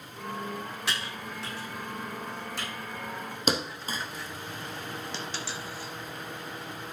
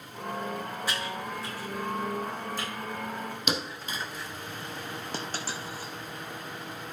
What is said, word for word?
(no speech)